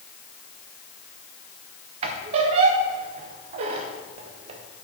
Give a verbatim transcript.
(no speech)